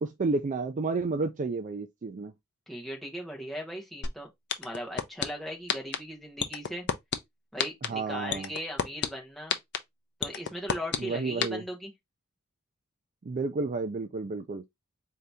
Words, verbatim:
उस पर लिखना है, तुम्हारी मदद चाहिए भाई इस चीज में। ठीक है ठीक है, बढ़िया है भाई, सीन तो मतलब अच्छा लग रहा है कि गरीबी की जिंदगी से भाई हाँ निकाल के अमीर बनना। तो इसमें तो लॉटरी वही लगेगी वही, बंदों की। बिल्कुल भाई बिल्कुल बिल्कुल।